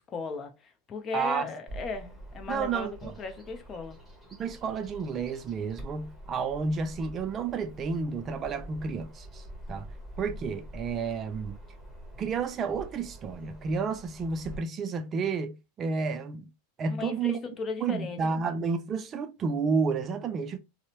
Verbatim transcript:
escola. Porque Ah, é, é mais não, legal do não. que uma creche do que a escola. Uma escola de inglês mesmo, aonde assim eu não pretendo trabalhar com crianças, tá? Por quê? É, criança é outra história. Criança, assim, você precisa ter é, é Uma todo um infraestrutura diferente, né? cuidado, uma infraestrutura, exatamente.